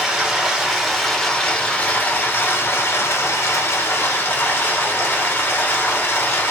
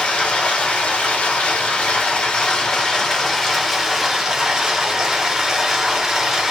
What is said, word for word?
(no speech)